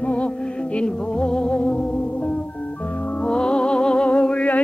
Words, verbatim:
in Bo.